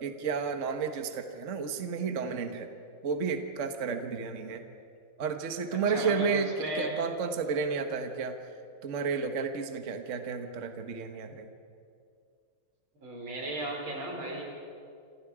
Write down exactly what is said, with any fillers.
ये क्या nonveg use करते हैं ना, उसी में ही डोमिनेंट है। वो भी एक खास तरह की बिरयानी है। और जैसे तुम्हारे अच्छा शहर मतलब में क क्या उसमें कौन-कौन सा बिरयानी आता है? क्या तुम्हारे लोकेलिटीज़ में क्या क्या-क्या तरह का बिरयानी आते हैं? मेरे यहाँ के ना भाई